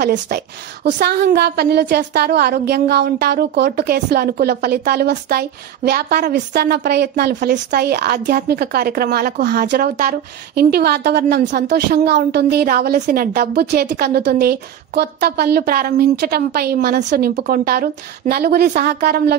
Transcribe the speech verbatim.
ఫలిస్తాయి. ఉత్సాహంగా పనులు చేస్తారు, ఆరోగ్యంగా ఉంటారు, కోర్టు కేసులు అనుకూల ఫలితాలు వస్తాయి, వ్యాపార విస్తరణ ప్రయత్నాలు ఫలిస్తాయి, ఆధ్యాత్మిక కార్యక్రమాలకు హాజరవుతారు, ఇంటి వాతావరణం సంతోషంగా ఉంటుంది, రావలసిన డబ్బు చేతికి అందుతుంది, కొత్త పనులు ప్రారంభించటంపై మనస్సు నింపుకుంటారు, నలుగురి సహకారం